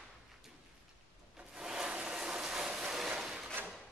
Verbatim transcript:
(no speech)